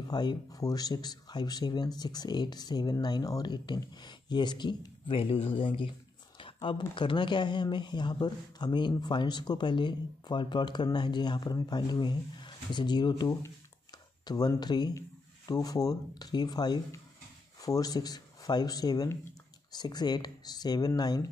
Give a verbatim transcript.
Five four six five seven six eight seven nine और eighteen, ये इसकी values हो जाएंगी। अब करना क्या है हमें, यहाँ पर हमें इन पॉइंट्स को पहले प्लॉट करना है जो यहाँ पर हमें फाइंड हुए हैं, जैसे जीरो टू तो one three to four three five four six five seven six eight seven nine